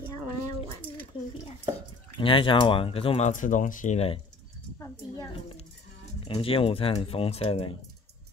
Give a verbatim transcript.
要，我要玩，你不要。你还想要玩？可是我们要吃东西嘞。我不要。我们今天午餐很丰盛嘞。